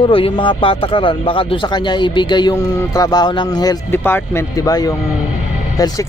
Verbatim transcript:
Siguro yung mga patakaran, baka doon sa kanya ibigay yung trabaho ng health department, di ba? Yung health